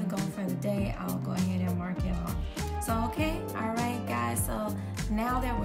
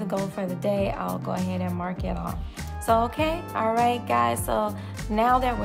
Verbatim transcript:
goal for the day, I'll go ahead and mark it off. So, okay, all right, guys. So now that we're